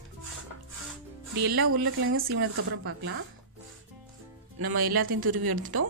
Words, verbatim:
இப்படி எல்லா உருளைக்கிழங்கும் சீவினதுக்கப்புறம் பார்க்கலாம். நம்ம எல்லாத்தையும் துருவி எடுத்துட்டோம்.